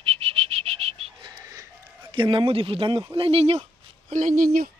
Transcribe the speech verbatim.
Aquí andamos disfrutando. Hola, niño. Hola, niño.